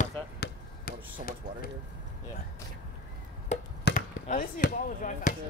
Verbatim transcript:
What's that? Oh, there's so much water here. Yeah. At least the ball will dry faster.